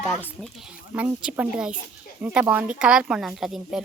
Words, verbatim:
తాడుస్తుంది. మంచి పండు గైస్, ఎంత బాగుంది, కలర్ పండు అంట దీని పేరు.